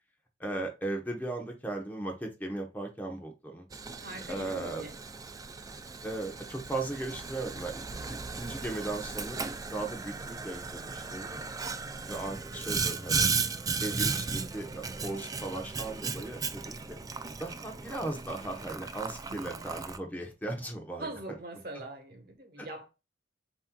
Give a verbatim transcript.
Eee, evde bir anda kendimi maket gemi yaparken buldum. Harika Eee görünüyor. Evet, çok fazla geliştiremedim. Ben iki ikinci gemiden sonra bir daha da büyütmek gerekirmiş ve artık şey böyle, hani, evin içindeki toz talaştan dolayı dedim ki daha, biraz daha, hani, az kirleten bir hobiye ihtiyacım var Puzzle yani. mesela gibi değil mi? Yap